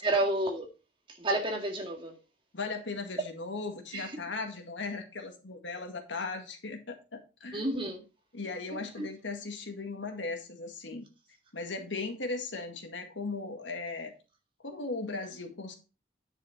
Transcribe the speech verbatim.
Era o Vale a Pena Ver de Novo. Vale a Pena Ver de Novo, tinha a tarde, não era? Aquelas novelas da tarde. Uhum. E aí eu acho que eu devo ter assistido em uma dessas, assim. Mas é bem interessante, né? Como, é, como o Brasil